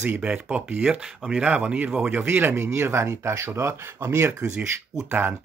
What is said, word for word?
kezébe egy papírt, ami rá van írva, hogy a vélemény nyilvánításodat a mérkőzés után